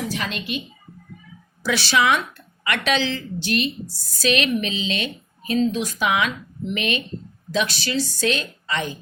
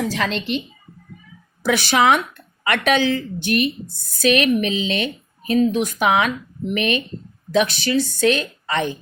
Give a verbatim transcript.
समझाने की। प्रशांत अटल जी से मिलने हिंदुस्तान में दक्षिण से आए।